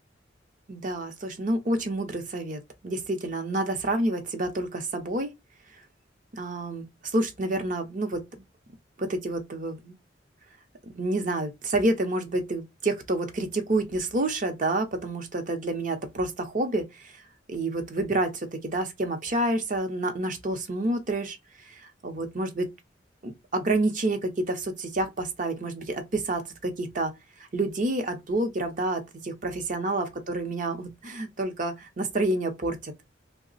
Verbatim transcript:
Да, слушай, ну очень мудрый совет. Действительно, надо сравнивать себя только с собой, ам, слушать, наверное, ну вот, вот эти вот, э, не знаю, советы, может быть, ты- тех, кто вот критикует, не слушает, да, потому что это для меня это просто хобби. И вот выбирать все-таки, да, с кем общаешься, на, на что смотришь, вот, может быть, м, ограничения какие-то в соцсетях поставить, может быть, отписаться от каких-то людей, от блогеров, да, от этих профессионалов, которые меня вот только настроение портят.